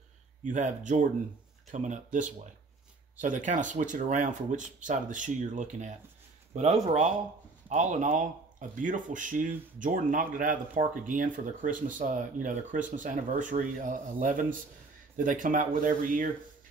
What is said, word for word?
you have Jordan coming up this way. So they kind of switch it around for which side of the shoe you're looking at. But overall, all in all, a beautiful shoe. Jordan knocked it out of the park again for their Christmas, uh, you know, their Christmas anniversary uh, elevens that they come out with every year.